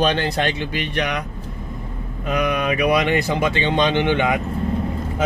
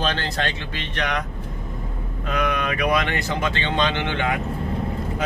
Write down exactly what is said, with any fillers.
Gawa ng encyclopedia, uh, gawa ng isang batikang manunulat.